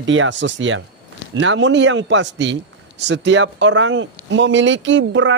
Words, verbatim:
media sosial. Namun yang pasti, setiap orang memiliki beragam